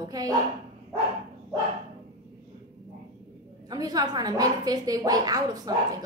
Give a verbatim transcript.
Okay? Some people are trying to manifest their way out of something.